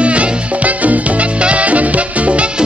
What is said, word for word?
(no speech)